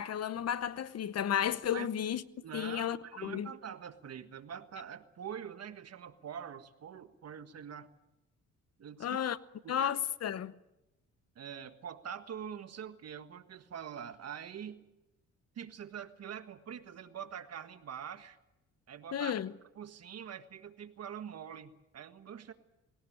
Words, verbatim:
que ela ama batata frita, mas pelo Mas, visto, sim, ela não, não não é come. batata frita, é, batata, é polho, né? Que ele chama poros, polho, polho, sei lá. Eu esqueci Ah, o que é. nossa! É, potato, não sei o que, é o que eles falam lá. Aí, tipo, você faz filé com fritas, ele bota a carne embaixo, aí bota a Hum, frita por cima, aí fica tipo ela mole. Aí eu não gostei.